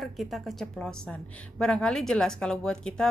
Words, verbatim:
kita keceplosan. Barangkali jelas kalau buat kita